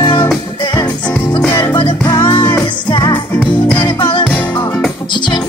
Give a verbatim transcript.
Forget about the price tag.